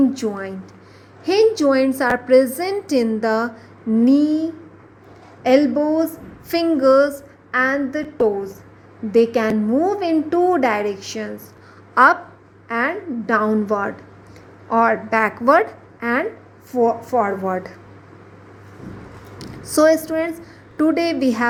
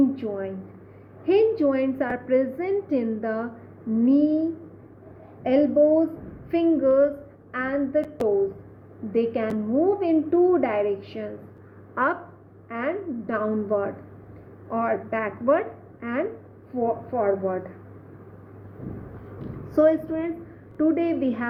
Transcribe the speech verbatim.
joint. Hinge joints are present in the knee, elbows, fingers and the toes. They can move in two directions, up and downward or backward and for forward. So students, today we have